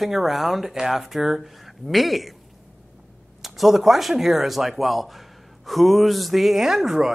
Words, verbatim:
around after me. So the question here is like, well, who's the android?